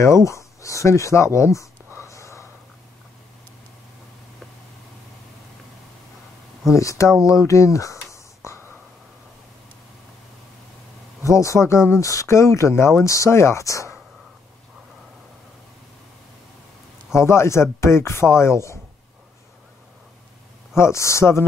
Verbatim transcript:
Oh, finish that one. And it's downloading Volkswagen and Skoda now and Seat. Oh, that is a big file. That's seven